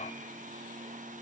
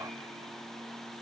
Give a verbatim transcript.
(no speech)